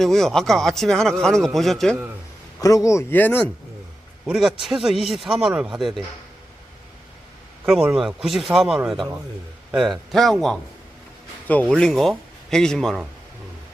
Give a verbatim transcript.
고요. 아까 아침에 하나 가는 거 보셨죠? 그리고 얘는 우리가 최소 이십사만 원을 받아야 돼. 그럼 얼마예요? 구십사만 원에다가 예, 태양광 저 올린 거 백이십만 원.